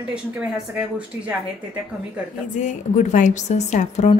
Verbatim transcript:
किंवा ह्या सगळ्या गोष्टी ज्या आहेत ते त्या कमी करतात. हे जे गुड वाइब्सचं सॅफ्रॉन